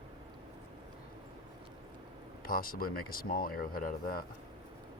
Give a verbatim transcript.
possibly make a small arrowhead out of that.